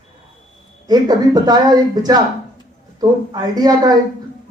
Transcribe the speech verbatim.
एक कभी बताया एक विचार, तो आइडिया का एक